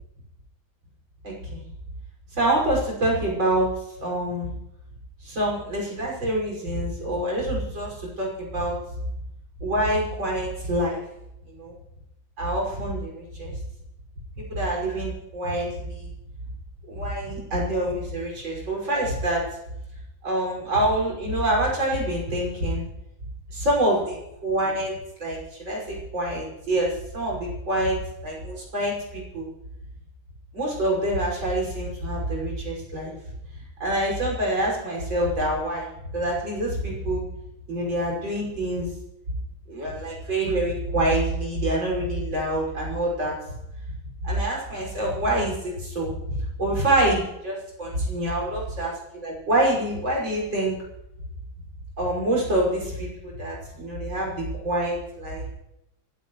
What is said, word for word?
Okay. So I want us to talk about um some, let's should I say, reasons, or I just want us to talk about why quiet life, you know, are often the richest. People that are living quietly, why are they always the richest? But before I start, um, I'll you know I've actually been thinking some of the quiet, like should I say quiet? Yes, some of the quiet, like most quiet people, most of them actually seem to have the richest life. And I sometimes ask myself that why? Because at least those people, you know, they are doing things, uh, like very, very quietly, they are not really loud and all that. And I ask myself, why is it so? But before I just continue, I would love to ask you, like, why do you, why do you think um, most of these people that, you know, they have the quiet life,